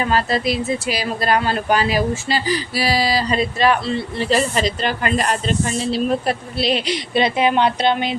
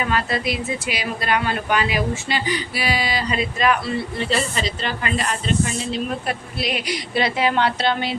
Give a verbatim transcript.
मात्र तीन से छः ग्राम अनुपान है। उष्ण हरिद्रा जल हरिद्रा खंड अद्रक खंड निम्न कत्व ग्रहत मात्रा में